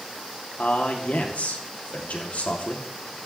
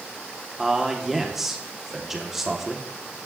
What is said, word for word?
Ah, uh, yes, said Joe softly.